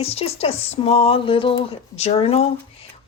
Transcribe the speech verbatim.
It's just a small little journal